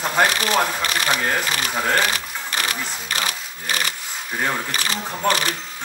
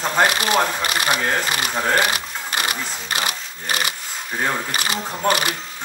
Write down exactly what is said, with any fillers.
밝고 아주 깜찍하게 성공사를 하고 있습니다. 예, 그래요. 이렇게 쭉 한번 우리